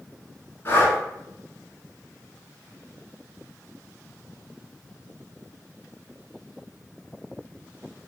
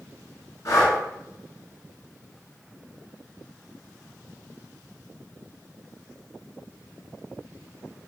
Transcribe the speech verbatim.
(no speech)